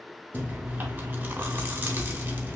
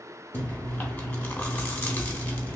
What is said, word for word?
(no speech)